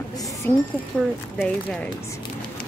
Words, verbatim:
cinco por dez reais.